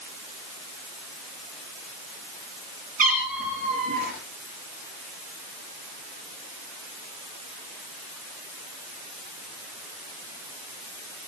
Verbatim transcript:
(no speech)